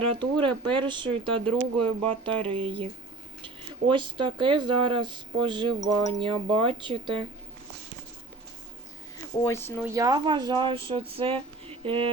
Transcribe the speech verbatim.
температури першої та другої батареї. Ось таке зараз споживання, бачите? Ось, ну я вважаю, що це... Е